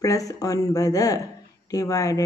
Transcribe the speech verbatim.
plus ഒൻപത് divided